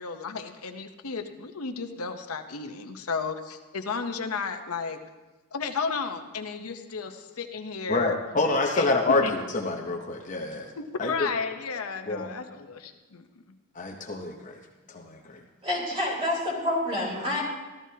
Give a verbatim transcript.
real life, and these kids really just don't stop eating. So as long as you're not like, okay, hold on, and then you're still sitting here Right. Hold on, I still gotta and argue with somebody real quick. Yeah, yeah, yeah. I agree. right, yeah, no, Yeah, that's a little. sh- mm-mm. I totally agree. Totally agree. And check, that's the problem. I